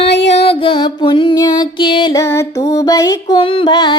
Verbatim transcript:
योग पुण्य केलं तू बाई कुंभार.